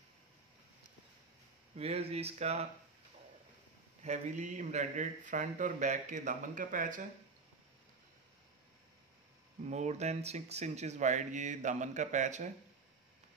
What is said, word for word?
Where जी इसका heavily embroidered front और back के दामन का पैच है। More than six inches wide ये दामन का पैच है।